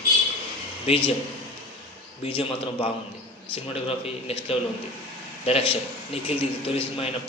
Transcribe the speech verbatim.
BGM BGM మాత్రం బాగుంది. Cinematography next level ఉంది. డైరెక్షన్ నిఖిల్ది తొలి సినిమా అయిన